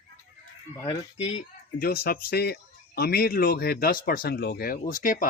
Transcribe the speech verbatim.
भारत की जो सबसे अमीर लोग हैं, दस परसेंट लोग हैं, उसके पास